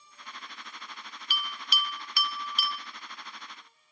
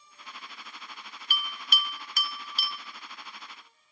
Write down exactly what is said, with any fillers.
(no speech)